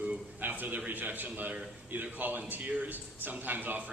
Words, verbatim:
who, after the rejection letter, either call in tears, sometimes offering